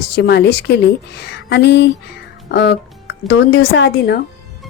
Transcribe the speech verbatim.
ची मालिश केली आणि दोन दिवसाआधी ना